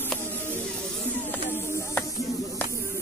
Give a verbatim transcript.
(no speech)